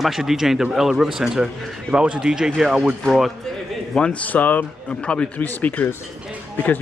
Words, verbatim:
I'm actually DJing the L A River Center. If I was to D J here, I would brought one sub and probably three speakers because